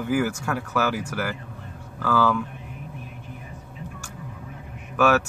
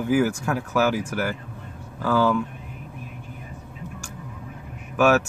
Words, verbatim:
View. It's kind of cloudy today, um, but